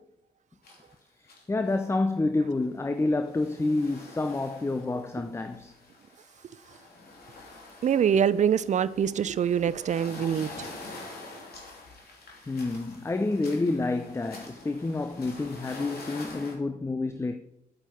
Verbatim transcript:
Yeah, that sounds beautiful. I'd love to see some of your work sometimes. Maybe I'll bring a small piece to show you next time we meet. Hmm, I'd really like that. Speaking of meeting, have you seen any good movies lately?